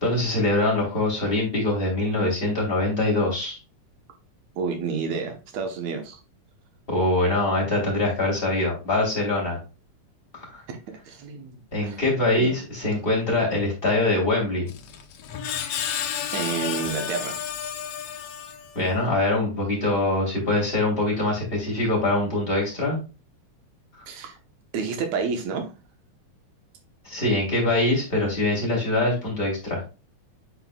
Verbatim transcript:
¿Dónde se celebraron los Juegos Olímpicos de mil novecientos noventa y dos? Uy, ni idea. Estados Unidos. Uy, no, esta tendrías que haber sabido. Barcelona. ¿En qué país se encuentra el estadio de Wembley? En Inglaterra. Bien, ¿no? A ver, un poquito, si puede ser un poquito más específico para un punto extra. Dijiste país, ¿no? Sí, ¿en qué país? Pero si me decís la ciudad es punto extra.